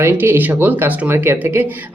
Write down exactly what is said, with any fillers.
এই সকল customer care থেকে